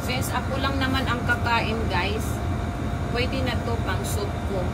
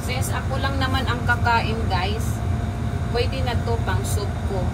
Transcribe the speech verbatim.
Since ako lang naman ang kakain guys, pwede na to pang soup ko.